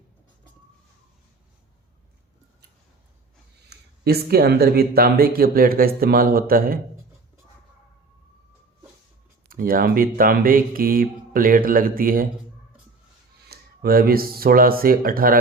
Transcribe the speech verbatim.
इसके अंदर भी तांबे की प्लेट का इस्तेमाल होता है। यहाँ भी तांबे की प्लेट लगती है, वह भी सोलह से अठारह